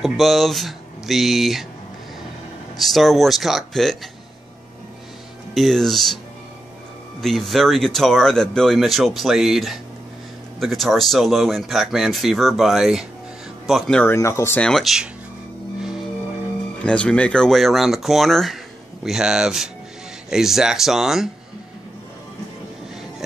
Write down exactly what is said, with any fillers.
Above the Star Wars cockpit is the very guitar that Billy Mitchell played the guitar solo in Pac-Man Fever by Buckner and Knuckle Sandwich. And as we make our way around the corner, we have a Zaxxon